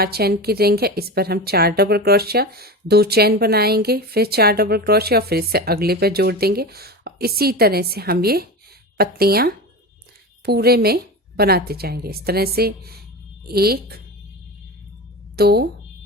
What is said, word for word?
चैन की रिंग है, इस पर हम चार डबल क्रोशिया, दो चैन बनाएंगे, फिर चार डबल क्रोशिया और फिर इसे अगले पर जोड़ देंगे। इसी तरह से हम ये पत्तियां पूरे में बनाते जाएंगे। इस तरह से एक, दो,